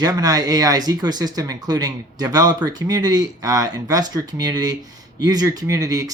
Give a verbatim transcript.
Gemini A I's ecosystem, including developer community, uh, investor community, user community,